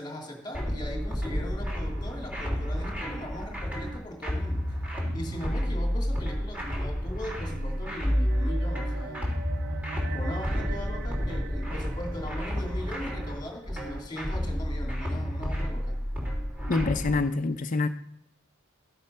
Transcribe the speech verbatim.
se las aceptaron y ahí consiguieron una productora y la productora dijo que vamos a repartir esto por todo el mundo. Y si no me equivoco, esa película no tuvo de presupuesto ni un millón, o sea, por una vaina toda loca que el presupuesto era menos de un millón y recaudaron que son ciento ochenta millones, una, una vaina loca. Impresionante, impresionante.